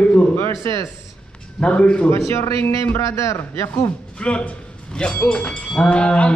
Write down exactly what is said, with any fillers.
two. Versus number two. What's your ring name, brother? Yakub. Claude. Yakub. Uh,